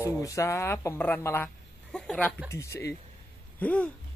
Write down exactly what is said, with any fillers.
Susah pemeran malah rapi dhisik.